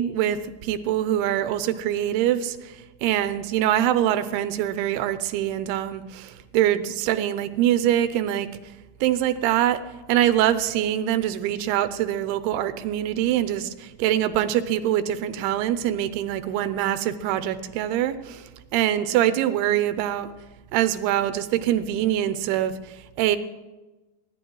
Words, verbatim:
with people who are also creatives. And, you know, I have a lot of friends who are very artsy, and um, they're studying like music and like things like that. And I love seeing them just reach out to their local art community and just getting a bunch of people with different talents and making like one massive project together. And so I do worry about as well just the convenience of a